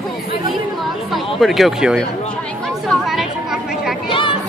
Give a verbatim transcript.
Way to go, Keoya. I'm so glad I took off my jacket.